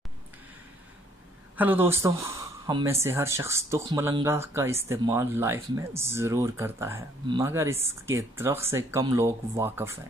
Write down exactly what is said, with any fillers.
Hello दोस्तों, हम में से हर शख्स तुखमलंगा का इस्तेमाल लाइफ में ज़रूर करता है, मगर इसके दरख्त से कम लोग वाकिफ़ हैं।